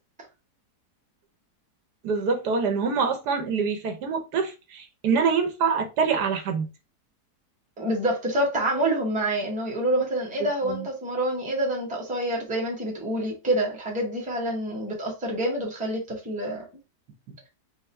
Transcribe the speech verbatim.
بالضبط آه، لإن هُم أصلًا اللي بيفهّموا الطفل إن أنا ينفع أتريق على حد. بالضبط، بسبب تعاملهم معاه، إنه يقولوا له مثلًا إيه ده هو أنت أسمراني، إيه ده، ده أنت قصير زي ما أنتِ بتقولي، كده، الحاجات دي فعلًا بتأثّر جامد وبتخلّي الطفل